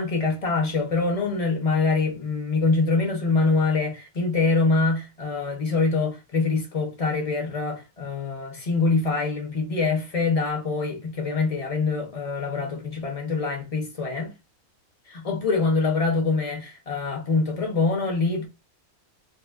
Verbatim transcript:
anche cartaceo, però non magari mh, mi concentro meno sul manuale intero, ma uh, di solito preferisco optare per uh, singoli file in P D F da poi, perché ovviamente avendo uh, lavorato principalmente online questo è, oppure quando ho lavorato come uh, appunto pro bono, lì